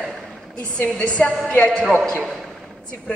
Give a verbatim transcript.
І сімдесят п'ять років. Ці